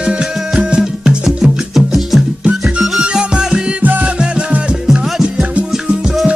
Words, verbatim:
(no speech)